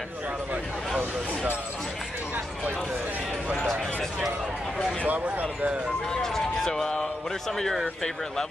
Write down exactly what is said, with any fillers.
A lot of like photo stuff, like this, like that. So I work out of there. So uh, what are some of your favorite levels?